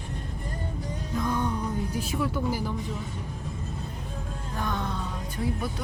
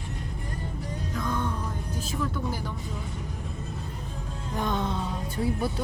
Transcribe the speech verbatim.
야, 이 시골 동네 너무 좋아. 야, 저기 뭐 또